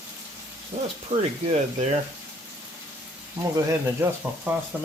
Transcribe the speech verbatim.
So that's pretty good there. I'm going to go ahead and adjust my pasta